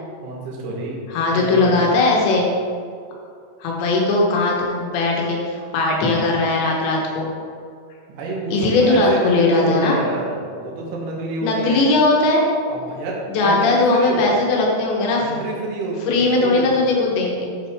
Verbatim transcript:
कौन-सी स्टोरी? हाँ, जो तू लगाता है ऐसे। हाँ, वही तो कहाँ तू बैठ के पार्टियाँ कर रहा है रात-रात को। भाई वो सब इसीलिए तो तू रात ऐसे को लेट नकली आता है होता ना? है यार, वो तो सब नकली होती नकली हैं। क्या होता है? अब यार जाता है एंट्री तो फ्री हमें पैसे तो लगते होंगे ना। एंट्री फ्री होती है फ्री में थोड़ी ना तुझे कुछ देंगे।